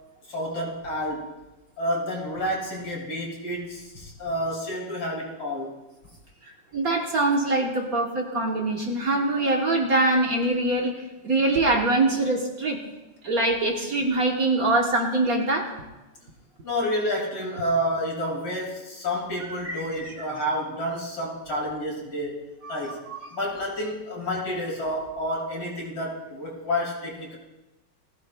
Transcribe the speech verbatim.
southern Alps, uh, then relaxing a beach. It's uh, seemed to have it all. That sounds like the perfect combination. Have you ever done any real, really adventurous trip, like extreme hiking or something like that? No, really extreme uh, is the way some people do it. Uh, have done some challenges day hikes, but nothing uh, multi days or, or anything that requires technical.